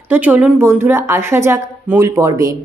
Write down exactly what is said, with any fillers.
তো চলুন বন্ধুরা আসা যাক মূল পর্বে।